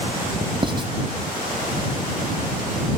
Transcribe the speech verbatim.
(no speech)